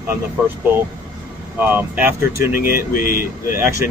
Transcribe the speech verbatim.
on the first pull. Um, after tuning it, we actually